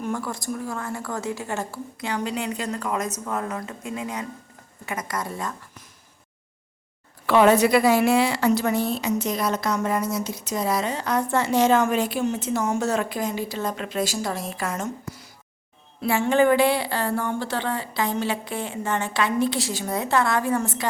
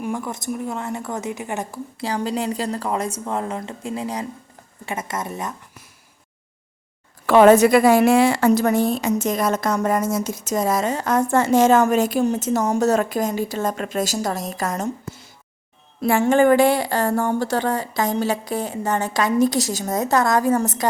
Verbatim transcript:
ഉമ്മ കുറച്ചും കൂടി ഖുർആനൊക്കെ ഓതിയിട്ട് കിടക്കും. ഞാൻ പിന്നെ എനിക്കൊന്ന് കോളേജിൽ പോകാനുള്ളതുകൊണ്ട് പിന്നെ ഞാൻ കിടക്കാറില്ല. കോളേജൊക്കെ കഴിഞ്ഞ് അഞ്ച് മണി അഞ്ചേ കാലൊക്കെ ആകുമ്പോഴാണ് ഞാൻ തിരിച്ച് വരാറ്. ആ നേരം ആകുമ്പോഴേക്കും ഉമ്മച്ചി നോമ്പ് തുറയ്ക്ക് വേണ്ടിയിട്ടുള്ള പ്രിപ്പറേഷൻ തുടങ്ങി കാണും. ഞങ്ങളിവിടെ നോമ്പ് തുറ ടൈമിലൊക്കെ എന്താണ് കഞ്ഞിക്ക് ശേഷം, അതായത് തറാവി നമസ്കാരം